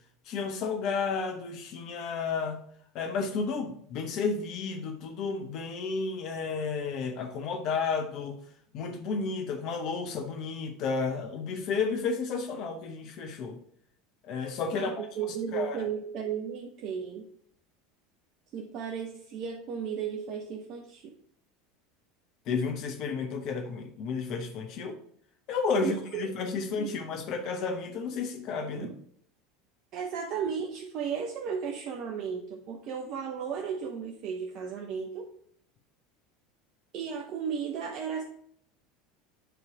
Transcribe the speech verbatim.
Tinha os salgados, tinha. É, mas tudo bem servido, tudo bem é, acomodado, muito bonita, com uma louça bonita. O buffet, o buffet é sensacional que a gente fechou. É, só que era um pouco mais Teve um que eu caro. experimentei que parecia comida de festa infantil. Teve um que você experimentou que era comi- comida de festa infantil? Eu gosto de comida de festa infantil, mas para casamento eu não sei se cabe, né? Exatamente, foi esse o meu questionamento, porque o valor era de um buffet de casamento e a comida era